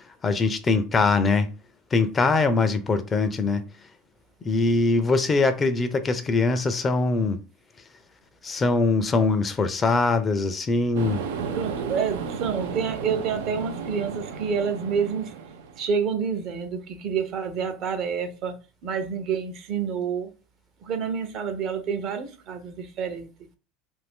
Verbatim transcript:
a gente tentar, né? Tentar é o mais importante, né? E você acredita que as crianças são são são esforçadas assim? Pronto, é, são, tem a- eu tenho até umas crianças que elas mesmas chegam dizendo que queria fazer a tarefa, mas ninguém ensinou, porque na minha sala de aula tem vários casos diferentes.